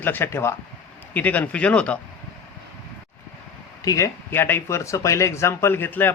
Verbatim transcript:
लक्षात ठेवा, इथे कन्फ्युजन होतं. ठीक आहे, या टाईपवरचं पहिलं एक्झाम्पल घेतलं आहे